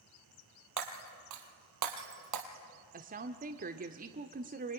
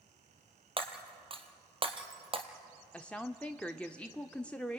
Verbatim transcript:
A sound thinker gives equal consideration